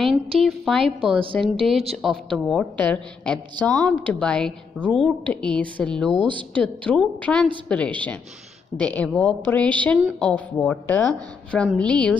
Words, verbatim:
ninety-five percent of the water absorbed by root is lost through transpiration. The evaporation of water from leaves